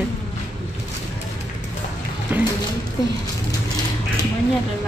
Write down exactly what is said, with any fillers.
Semuanya adalah